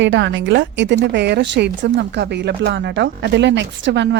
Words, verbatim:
ഷെയ്ഡാണെങ്കിൽ ഇതിൻ്റെ വേറെ ഷെയ്ഡ്സും നമുക്ക് അവൈലബിൾ ആണ് കേട്ടോ. അതിൽ നെക്സ്റ്റ് വൺ